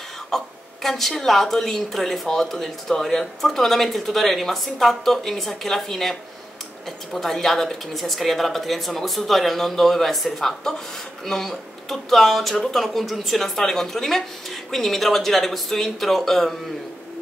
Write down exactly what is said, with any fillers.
Ho cancellato l'intro e le foto del tutorial. Fortunatamente il tutorial è rimasto intatto e mi sa che alla fine è tipo tagliata perché mi si è scaricata la batteria. Insomma, questo tutorial non doveva essere fatto, c'era tutta una congiunzione astrale contro di me, quindi mi trovo a girare questo intro um,